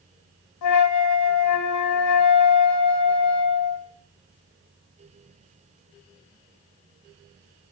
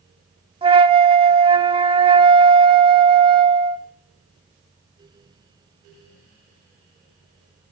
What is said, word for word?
(no speech)